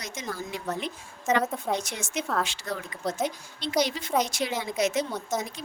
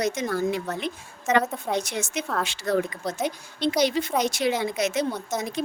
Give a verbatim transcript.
అయితే నాననివ్వాలి. తర్వాత ఫ్రై చేస్తే ఫాస్ట్గా ఉడికిపోతాయి. ఇంకా ఇవి ఫ్రై చేయడానికైతే మొత్తానికి